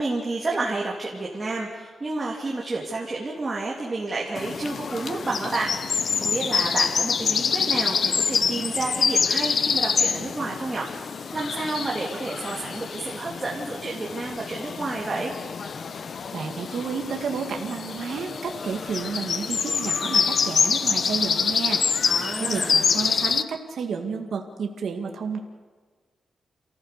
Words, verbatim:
Mình thì rất là hay đọc truyện Việt Nam, nhưng mà khi mà chuyển sang truyện nước ngoài á, thì mình lại thấy chưa có cuốn hút bằng các bạn. Không biết là bạn có một cái bí quyết nào để có thể tìm ra cái điểm hay khi mà đọc truyện ở nước ngoài không nhỉ? Làm sao mà để có thể so sánh được cái sự hấp dẫn giữa truyện Việt Nam và truyện nước ngoài vậy? Bạn phải chú ý tới cái bối cảnh văn hóa, cách kể chuyện và những chi tiết nhỏ mà tác giả nước ngoài xây dựng nha. Cái việc mà so sánh cách xây dựng nhân vật, nhịp truyện và thông